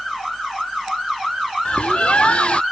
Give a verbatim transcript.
(no speech)